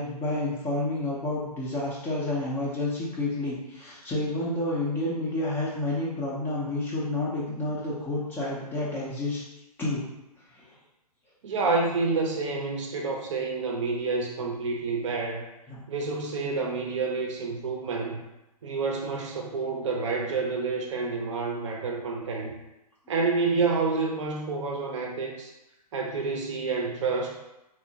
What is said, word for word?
by informing about disasters and emergency quickly. So even though Indian media has many problems, we should not ignore the good side that exists too. Yeah, I feel the same. Instead of saying the media is completely bad, we should say the media needs improvement. Viewers must support the right journalist and demand better content. And media houses must focus on ethics, accuracy, and trust.